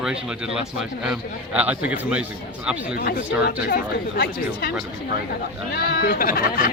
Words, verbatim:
I did last night. Um, uh, I think it's amazing. It's an absolutely historic day for Ireland. I feel incredibly proud of, uh, of our country.